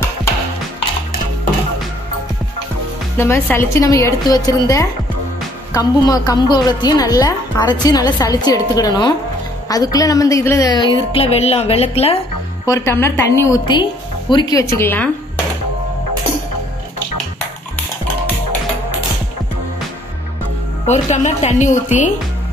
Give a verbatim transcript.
நம்ம சலிச்சு நம்ம எடுத்து வச்சிருந்த கம்பு கம்பு அவ்வளோத்தையும் நல்லா அரைச்சி நல்லா சலிச்சு எடுத்துக்கிடணும். அதுக்குள்ள நம்ம இந்த இதுல இதுக்குள்ள வெள்ளம் வெள்ளத்துல ஒரு டம்ளர் தண்ணி ஊற்றி உருக்கி வச்சுக்கலாம். ஒரு டம்ளர் தண்ணி ஊற்றி